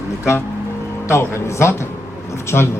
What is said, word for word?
та організатор навчального